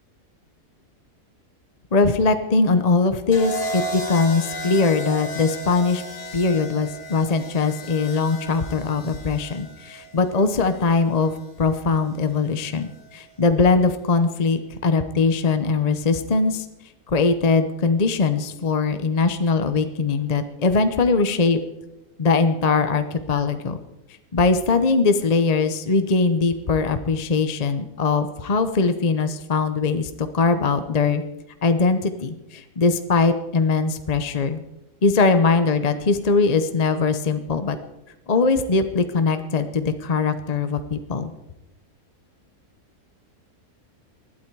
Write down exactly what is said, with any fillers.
Reflecting on all of this, it becomes clear that the Spanish period was, wasn't just a long chapter of oppression, but also a time of profound evolution. The blend of conflict, adaptation, and resistance created conditions for a national awakening that eventually reshaped the entire archipelago. By studying these layers, we gain deeper appreciation of how Filipinos found ways to carve out their identity despite immense pressure. It's a reminder that history is never simple but always deeply connected to the character of a people.